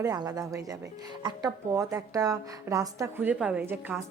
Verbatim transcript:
আলাদা হয়ে যাবে। একটা পথ, একটা রাস্তা খুঁজে পাবে যে কাজ